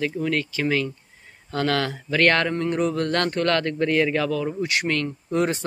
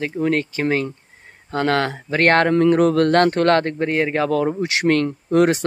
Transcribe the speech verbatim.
o'n ikki ming. Ana bir yarim ming rubldan to'ladik bir yerga borib uch ming.